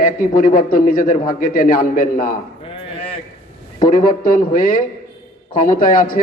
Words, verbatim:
একই পরিবর্তন নিজেদের ভাগ্যে টেনে আনবেন না। পরিবর্তন হয়ে ক্ষমতায় আছে